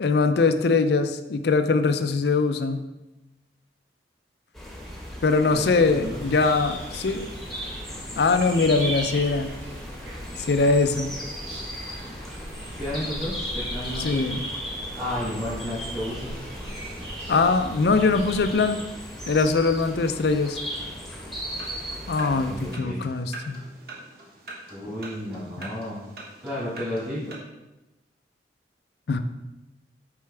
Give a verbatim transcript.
El manto de estrellas, y creo que el resto sí se usan. Pero no sé, ya, sí. Ah, no, mira, mira, sí era, sí era eso. ¿Sí eran esos dos? Sí. Ah, igual las lo uso. Ah, no, yo no puse el plan, era solo el manto de estrellas. Ay, te equivocaste. Uy, no. Claro, te lo digo.